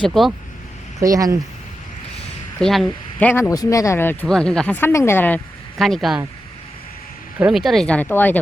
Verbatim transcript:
찍고 거의 한 거의 한 백오십 미터를 두 번, 그러니까 한 삼백 미터를 가니까 그럼이 떨어지잖아요. 또 와야 되고.